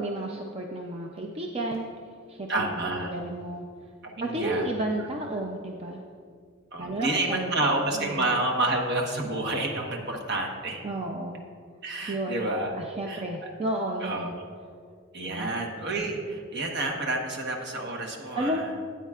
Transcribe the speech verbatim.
May mga support ng mga kaibigan, siyempre Tama. maalala mo pati na yung Pamilya. ibang tao, 'di ba? Oo, Lalo na 'di na kapag ibang tao basta yung mga mahal mo lang sa buhay ang importante. Oo, 'Di yun. ba? Ah, siyempre oo, Oo. 'yan. 'Yan. Uy, 'yan, ah, maraming salamat sa oras mo, Alam ah.